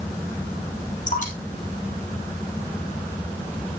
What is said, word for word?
(no speech)